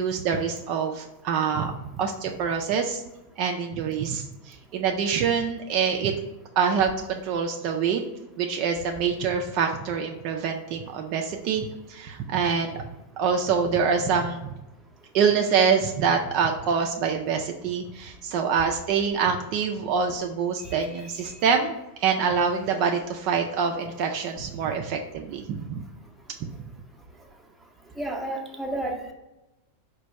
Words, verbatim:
reduce the risk of uh, osteoporosis and injuries. In addition, eh, it uh, helps controls the weight, which is a major factor in preventing obesity. And also, there are some illnesses that are caused by obesity. So, uh, staying active also boosts the immune system and allowing the body to fight off infections more effectively. Yeah, I, I'll add